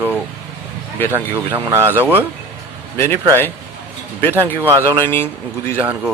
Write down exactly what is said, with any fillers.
बे थांखिखौ बिथांमोना आजावो बेनिफ्राय बे थांखिखौ आजावनायनि गुदि जाहोनखौ